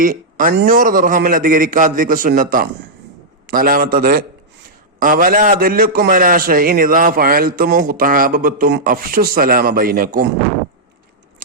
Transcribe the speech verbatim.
അഞ്ഞൂറ് ദിർഹമിൽ അധികരിക്കാതിരിക്കുക സുന്നത്താണ്. നാലാമത്തത് അവല അദുല്ലുക്കും അലാ ഷൈഇൻ ഇദാ ഫഅൽതുമു തആബബതും അഫ്ശു സലാമ ബൈനക്കും.